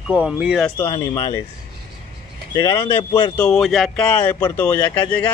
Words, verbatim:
comida a estos animales. Llegaron de Puerto Boyacá, de Puerto Boyacá llegaron.